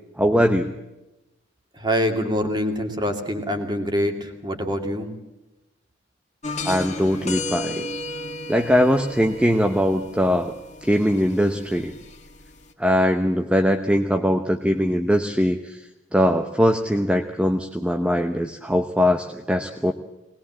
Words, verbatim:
How are you? Hi, good morning. Thanks for asking. I'm doing great. What about you? I'm totally fine. Like I was thinking about the gaming industry, and when I think about the gaming industry, the first thing that comes to my mind is how fast it has grown.